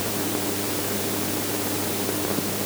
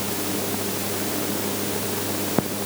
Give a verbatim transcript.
(no speech)